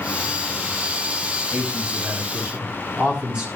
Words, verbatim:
Agencies have had a often